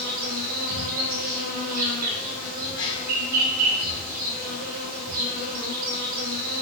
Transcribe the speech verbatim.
(no speech)